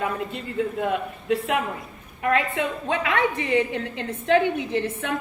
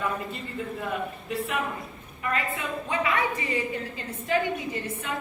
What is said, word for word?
I'm going to give you the, the, the summary. All right, so what I did in, in the study we did is something